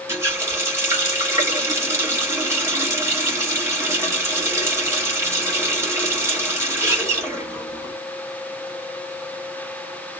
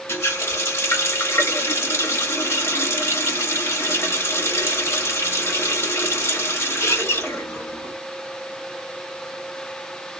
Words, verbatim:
(no speech)